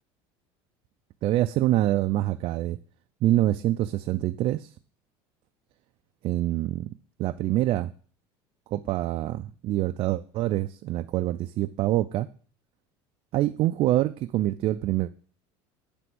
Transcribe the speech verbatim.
Te voy a hacer una más acá, de mil novecientos sesenta y tres. En la primera Copa Libertadores en la cual participa Boca, hay un jugador que convirtió el primer